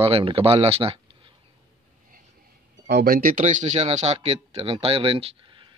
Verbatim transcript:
Okay, nagkabalas na. Oh, twenty-three na siya nga sakit ng tie wrench.